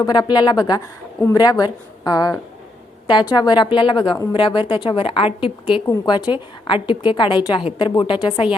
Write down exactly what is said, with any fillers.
बरोबर आपल्याला बघा उंबऱ्यावर त्याच्यावर आपल्याला बघा उंबऱ्यावर त्याच्यावर आठ टिपके कुंकवाचे आठ टिपके काढायचे आहेत. तर बोटाच्या साह्याने